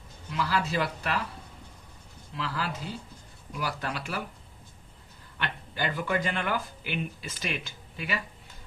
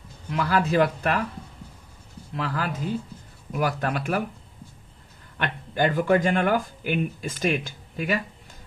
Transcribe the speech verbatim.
महाधिवक्ता, महाधिवक्ता मतलब advocate general of in state, ठीक है।